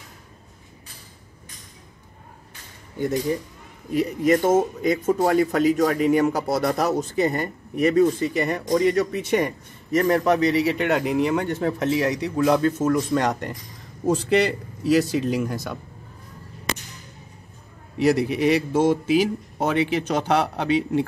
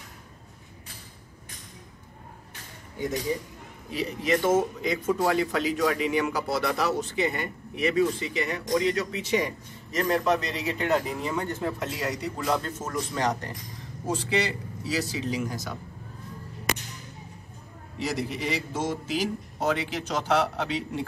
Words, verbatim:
ये देखिए, ये ये तो एक फुट वाली फली जो अडेनियम का पौधा था उसके हैं, ये भी उसी के हैं। और ये जो पीछे हैं ये मेरे पास वेरीगेटेड अडेनियम है जिसमें फली आई थी, गुलाबी फूल उसमें आते हैं, उसके ये सीडलिंग हैं सब। ये देखिए एक दो तीन और एक ये चौथा अभी निकल